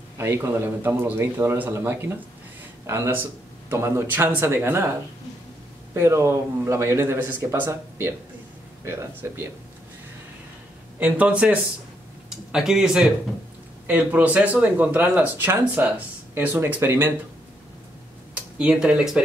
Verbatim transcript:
ahí cuando le aumentamos los veinte dólares a la máquina, andas tomando chance de ganar, pero la mayoría de veces que pasa, pierde, ¿verdad? Se pierde. Entonces, aquí dice, el proceso de encontrar las chances es un experimento. Y entre el experimento